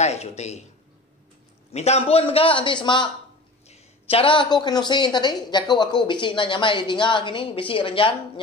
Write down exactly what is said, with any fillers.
chuti. Minta ampun mga anti sama. Cara aku kenusin tadi, jaku aku bisi na nyamai dinga gini, bisi renjan.